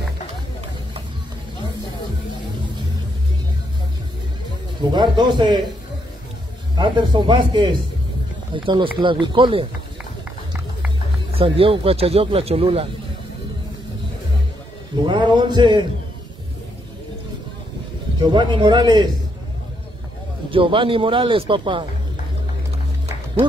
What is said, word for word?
Lugar doce, Anderson Vázquez. Ahí están los Tlahuicoles. San Diego, Coachayocla, Cholula. Lugar once, Giovanni Morales. Giovanni Morales, papá.